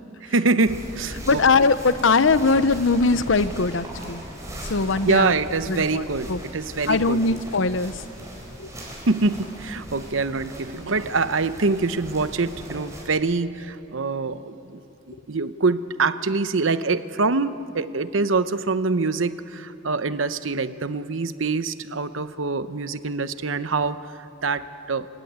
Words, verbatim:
But I but I have heard that movie is quite good actually. So one day Yeah, it is I'll very watch. good. Okay. It is very I good. don't need spoilers. Okay, I'll not give you. But uh, I think you should watch it. You know, very. Uh, you could actually see like it from. It it is also from the music uh, industry. Like the movie is based out of uh, music industry and how that uh,